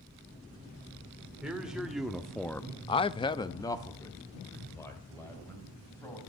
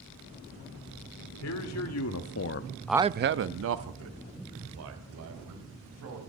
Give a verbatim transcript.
Here's your uniform. I've had enough of it. Like, like, throw it